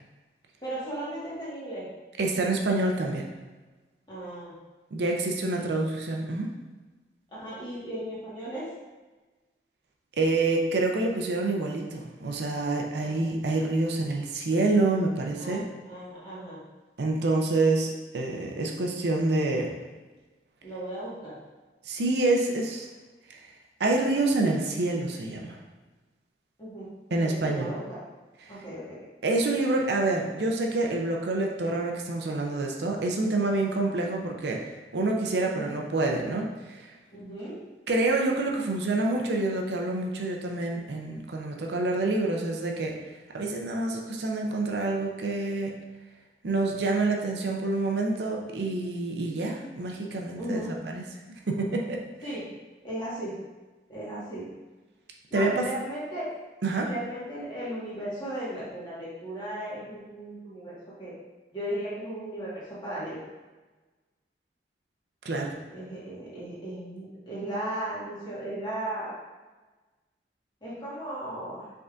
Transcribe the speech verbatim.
Pero solamente está en inglés. Está en español también. Ah, Ya existe una traducción. Ujú. ajá, y en español es. Eh, creo que le pusieron igualito. O sea, hay, hay ríos en el cielo, me Ah, parece. ajá, ajá. Entonces, eh, es cuestión de... Lo voy a buscar. Sí, es, es... Hay ríos en el cielo, se llama, Ujú. en Ok, lo voy a español. buscar. Ok, ok. Es un libro, a ver, yo sé que el bloqueo lector, ahora que estamos hablando de esto, es un tema bien complejo porque uno quisiera, pero no puede, ¿no? Ujú. Creo yo que lo que funciona mucho, y es lo que hablo mucho yo también en- cuando me toca hablar de libros, es de que a veces nada más es cuestión de encontrar algo que nos llama la atención por un momento y, y ya, mágicamente Ujú. desaparece. Sí, es así, es así. ¿Te No, ve pas- realmente, Ajá. realmente el, el universo de la, de la lectura es un universo que yo diría que es un universo paralelo. Claro. Es, es- es- es la misión, es la, es como